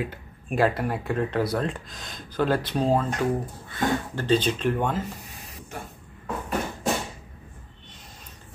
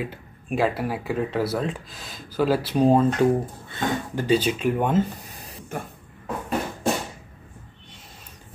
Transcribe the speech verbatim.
get an accurate result. So let's move on to the digital one.